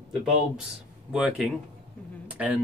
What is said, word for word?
the bulb's working, mm-hmm. and